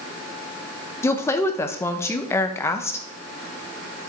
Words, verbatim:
"You'll play with us, won't you?" Eric asked.